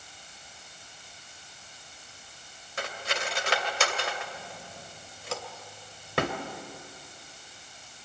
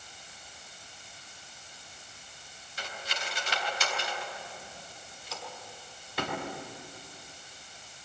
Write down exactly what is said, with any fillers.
(no speech)